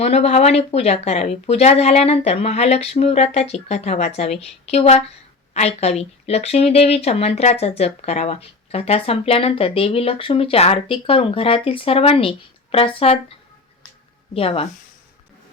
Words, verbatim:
मनोभावाने पूजा करावी. पूजा झाल्यानंतर महालक्ष्मी व्रताची कथा वाचावी किंवा ऐकावी. लक्ष्मी देवीच्या मंत्राचा जप करावा. कथा संपल्यानंतर देवी लक्ष्मीची आरती करून घरातील सर्वांनी प्रसाद घ्यावा.